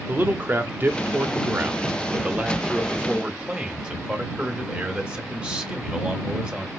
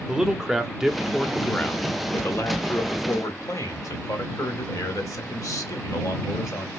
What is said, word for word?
The little craft dipped toward the ground, but the lad threw up a forward plane and caught a current of air that sent him skimming along horizontally.